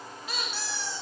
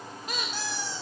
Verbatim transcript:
(no speech)